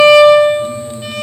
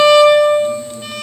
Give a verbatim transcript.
(no speech)